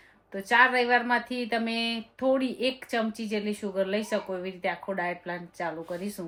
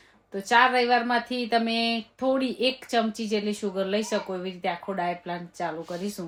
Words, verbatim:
તો ચાર રવિવારમાંથી તમે થોડી એક ચમચી જેટલી શુગર લઈ શકો. એવી રીતે આખો ડાયટ પ્લાન ચાલુ કરીશું.